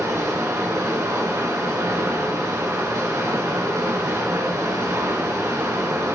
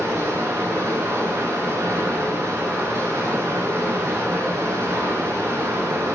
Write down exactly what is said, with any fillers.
(no speech)